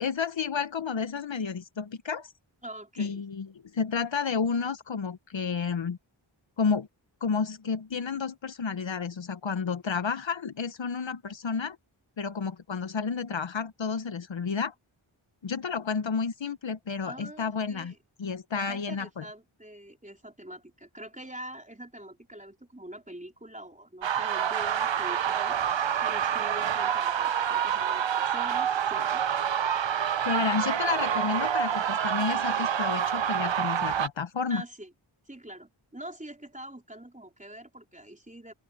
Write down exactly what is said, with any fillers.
Es así igual como de esas medio distópicas Ok. y se trata de unos como que, mm, como, como s- que tienen dos personalidades, o sea, cuando trabajan eh, son una persona, pero como que cuando salen de trabajar todo se les olvida. Yo te lo cuento muy simple, pero está Ah, buena sí. y está Está ahí en Apple. interesante esa temática. Creo que ya esa temática la he visto como una película o no sé, un video que vi por ahí, pero sí está interesante. Creo que se llama Personas, ¿cierto? De veras, yo te la recomiendo para que pues también le saques provecho que ya tienes la plataforma. Ah, sí, sí, claro. No, sí, es que estaba buscando como qué ver porque ahí sí